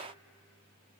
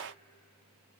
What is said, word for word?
(no speech)